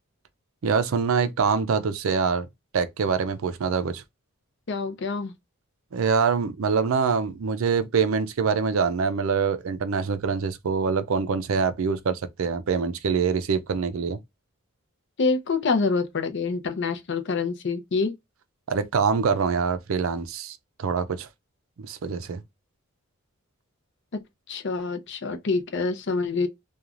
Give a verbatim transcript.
यार सुनना, एक काम था तुझसे यार। टेक के बारे में पूछना था कुछ। क्या हो गया? यार मतलब ना, मुझे पेमेंट्स के बारे में जानना है। मतलब इंटरनेशनल करेंसीज को मतलब कौन कौन से ऐप यूज़ कर सकते हैं पेमेंट्स के लिए, रिसीव करने के लिए। तेरे को क्या जरूरत पड़ेगी इंटरनेशनल करेंसी की? अरे काम कर रहा हूँ यार, फ्रीलांस थोड़ा कुछ, इस वजह से। अच्छा अच्छा, ठीक है, समझ गई।